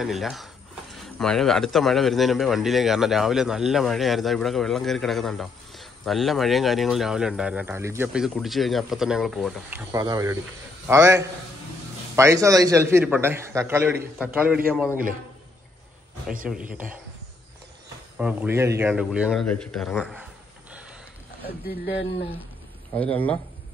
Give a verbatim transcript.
ില്ല മഴ അടുത്ത മഴ വരുന്നതിന് മുമ്പേ വണ്ടിയിലേക്ക് കാരണം രാവിലെ നല്ല മഴയായിരുന്നു. ഇവിടെയൊക്കെ വെള്ളം കയറി കിടക്കുന്നുണ്ടോ, നല്ല മഴയും കാര്യങ്ങളും രാവിലെ ഉണ്ടായിരുന്നു കേട്ടോ. ലിജി അപ്പം ഇത് കുടിച്ചു കഴിഞ്ഞാൽ അപ്പം തന്നെ ഞങ്ങൾ പോകട്ടോ. അപ്പം അതാ പരിപാടി. അവേ പൈസ ഈ സെൽഫി ഇരിപ്പണ്ടേ. തക്കാളി മേടിക്കും, തക്കാളി മേടിക്കാൻ പോകുന്നെങ്കിലേ പൈസ മേടിക്കട്ടെ. ആ ഗുളിക കഴിക്കാണ്ട് ഗുളിക കൂടെ കഴിച്ചിട്ട് ഇറങ്ങാം. അതിലെണ്ണ